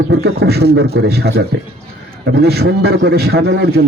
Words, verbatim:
খুব সুন্দর করে সাজাতে এবং এই সুন্দর করে সাজানোর জন্য